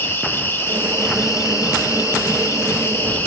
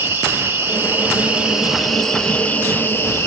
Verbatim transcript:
(no speech)